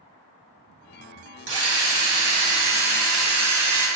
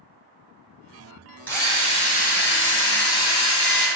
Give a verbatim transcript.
(no speech)